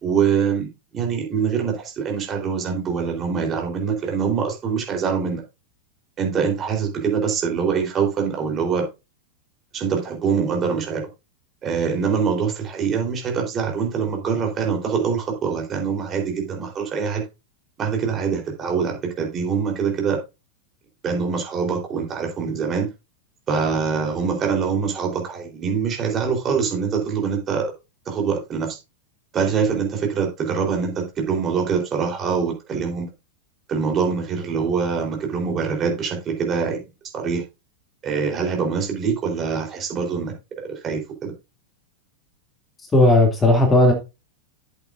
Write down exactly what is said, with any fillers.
ويعني من غير ما تحس بأي مشاعر اللي هو ذنب ولا إن هم هيزعلوا منّك، لإن هم أصلًا مش هيزعلوا منّك، أنت أنت حاسس بكده بس اللي هو إيه، خوفًا أو اللي هو عشان أنت بتحبهم ومقدّر مشاعرهم. آآ إنّما الموضوع في الحقيقة مش هيبقى بزعل، وأنت لمّا تجرّب فعلًا وتاخد أول خطوة وهتلاقي إن هم عادي جدًا ما حصلش أي حاجة، بعد كده عادي هتتعوّد على الفكرة دي، وهُم كده، كده بما إن هُم صحابك وأنت عارفهم من زمان، فهُم فعلًا لو هُم صحابك حقيقيين مش هيزعلوا خالص إن أنت تطلب إن أنت تاخد وقت لنَفْسك. فهل شايف إن أنت فكرة تجرّبها إن أنت تجيب لهم الموضوع كده بصراحة وتكلمهم في الموضوع من غير اللي هو ما تجيب لهم مبررات بشكل كده صريح، آآ هل هيبقى مناسب ليك والّا هتحس برضه إنّك خايف وكده؟ بُص، هو بصراحة طبعًا